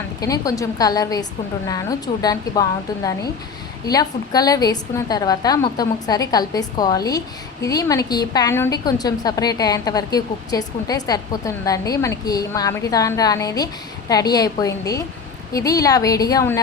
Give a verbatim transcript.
అందుకనే కొంచెం కలర్ వేసుకుంటున్నాను చూడడానికి బాగుంటుందని. ఇలా ఫుడ్ కలర్ వేసుకున్న తర్వాత మొత్తం ఒకసారి కలిపేసుకోవాలి. ఇది మనకి ప్యాన్ నుండి కొంచెం సపరేట్ అయ్యేంత వరకు కుక్ చేసుకుంటే సరిపోతుందండి. మనకి మామిడి తాండ్ర అనేది రెడీ అయిపోయింది. ఇది ఇలా వేడిగా ఉన్న